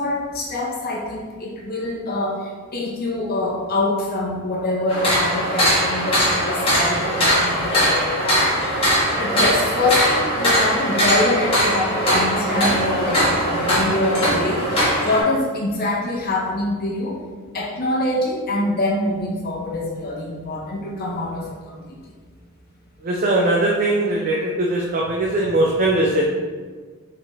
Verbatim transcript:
what steps I think it will uh, take you uh, out from whatever depression is. Yes, first thing you have to know that you have to understand what is exactly happening to you. Acknowledging and then moving forward is really important to come out of it completely. This uh, another thing related to this topic is emotional listen.